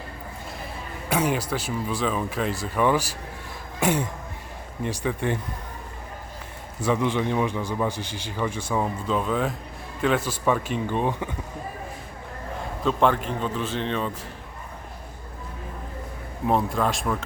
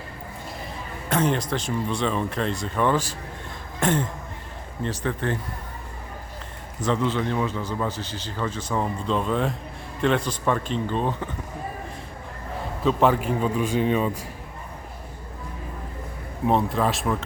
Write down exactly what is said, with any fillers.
Jesteśmy w Muzeum Crazy Horse. Niestety za dużo nie można zobaczyć, jeśli chodzi o samą budowę. Tyle co z parkingu. Tu parking w odróżnieniu od Mount Rushmore